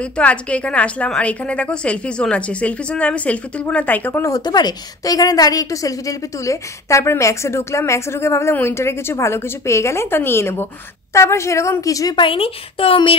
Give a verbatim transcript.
তো আজকে এখানে আসলাম আর এখানে দেখো সেলফি জোন আছে। সেলফি জোনে আমি সেলফি তুলবো না তাই কোনো হতে পারে? তো এখানে দাঁড়িয়ে একটু সেলফি টেলফি তুলে তারপরে ম্যাক্সে ঢুকলাম। ম্যাক্সে ঢুকে ভাবলাম উইন্টারে কিছু ভালো কিছু পেয়ে গেলে তো নিয়ে নেবো। তারপর সেরকম কিছুই পাইনি। তো